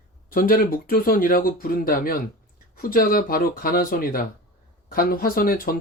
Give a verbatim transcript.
전자를 묵조선이라고 부른다면 후자가 바로 간화선이다. 간화선의 전